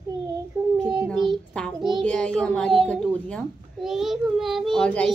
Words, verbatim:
कितना साफ हो गया ये हमारी कटोरियाँ। और गाइस